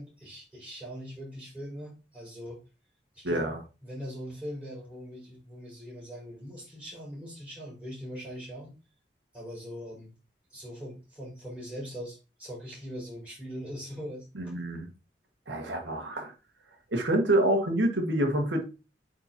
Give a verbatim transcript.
Ich ich schaue nicht wirklich Filme. Also, ich glaube, Ja. wenn da so 'n Film wäre, wo mich wo mir so jemand sagen würde: „Du musst den schauen, du musst den schauen“, würde ich den wahrscheinlich schauen. Aber so ähm, so von von von mir selbst aus zocke ich lieber so 'n Spiel oder so was. Mhm. Ja, ich habe auch ich könnte auch 'n YouTube-Video vom für